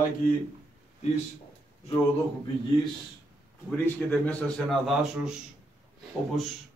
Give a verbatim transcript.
της ζωοδόχου πηγής που βρίσκεται μέσα σε ένα δάσος όπως